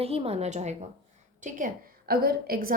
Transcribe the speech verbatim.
नहीं माना जाएगा, ठीक है। अगर एग्जाम